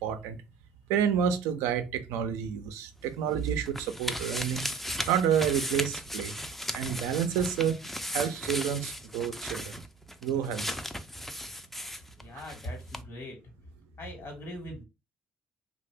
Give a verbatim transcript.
important. Parent must to guide technology use. Technology should support learning, not uh, replace play. And balances uh, helps children grow children grow healthy. Yeah, that's great. I agree with